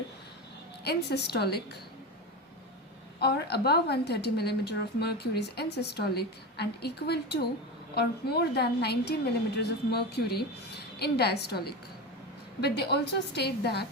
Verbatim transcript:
in systolic or above one hundred thirty millimeters of mercury is in systolic and equal to or more than ninety millimeters of mercury in diastolic. But they also state that